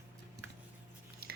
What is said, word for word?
(no speech)